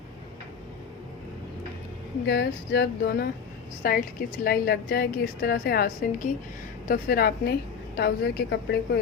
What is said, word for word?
gas जब दोनों side की सिलाई लग जाएगी इस तरह से आसन की, तो फिर आपने ट्राउज़र के कपड़े को